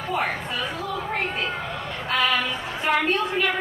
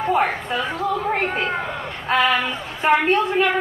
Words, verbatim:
Four, so it's a little crazy. Um, so our meals are never